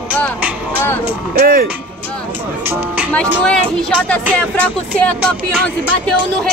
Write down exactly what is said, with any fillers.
Ah, ah. Ei! Mas no R J C é fraco, C é top onze, bateu no rei.